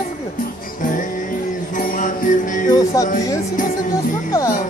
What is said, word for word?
Eu sabia se você me assustar.